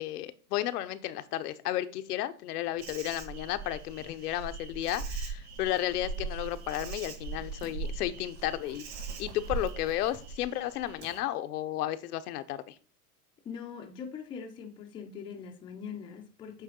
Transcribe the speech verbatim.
Eh, voy normalmente en las tardes. A ver, quisiera tener el hábito de ir a la mañana para que me rindiera más el día, pero la realidad es que no logro pararme y al final soy soy team tarde. Y y tú, por lo que veo, ¿siempre vas en la mañana o a veces vas en la tarde? No, yo prefiero cien por ciento ir en las mañanas porque